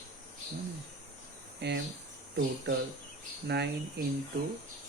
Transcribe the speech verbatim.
m total nine into